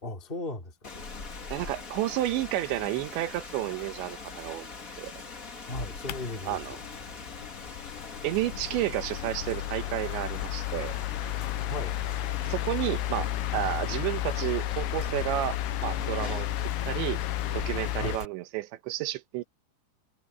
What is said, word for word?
あ、そうなんですか。なんか放送委員会みたいな委員会活動のイメージある方が多くて、はい、そういうイメージ。あの、エヌエイチケー が主催している大会がありまして、はい、そこに、まあ、あ自分たち高校生が、まあ、ドラマを作ったり、ドキュメンタリー番組を制作して出品